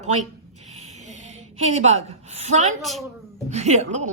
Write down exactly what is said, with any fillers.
Point. Haley Bug. Front. Yeah.